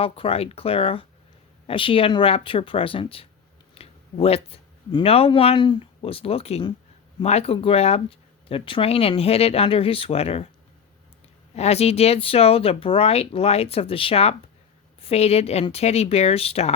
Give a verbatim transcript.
cried Clara, as she unwrapped her present. With no one was looking, Michael grabbed the train and hid it under his sweater. As he did so, the bright lights of the shop faded and teddy bears stopped.